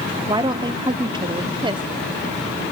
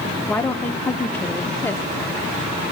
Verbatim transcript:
Why don't they hug each other with a kiss?